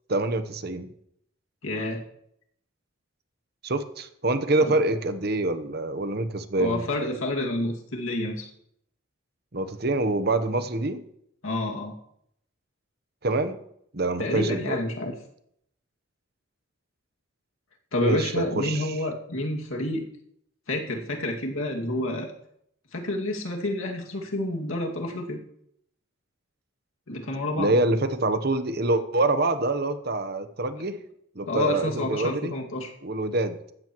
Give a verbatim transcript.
تمانية وتسعين. ياه. شفت؟ هو انت كده فرقك قد ايه ولا ولا مين هو كسبان؟ فرق فرق نقطتين ليا مثلا. نقطتين وبعد المصري دي اه اه. كمان. ده انا تقريبا محتاج يعني، بقى. مش عارف. طب يا ماشي باشا، هنخش. مين هو مين فريق؟ فاكر فاكر اكيد بقى اللي هو، فاكر اللي السنتين اللي الاهلي خسروا فيهم دوري ابطال افريقيا اللي كانوا ورا اللي هي بعض؟ اللي فاتت على طول دي اللي ورا بعض، اه اللي هو بتاع الترجي اللي هو اه بتاع بتروجيت ألفين وسبعتاشر بدري ألفين وتمنتاشر. والوداد.